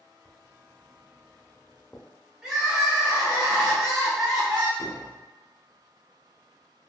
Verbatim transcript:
(no speech)